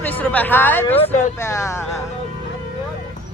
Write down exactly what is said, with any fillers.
वीस रुपये हाय वीस रुपया